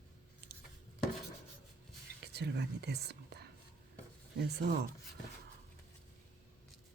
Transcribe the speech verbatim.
이렇게 절반이 됐습니다. 그래서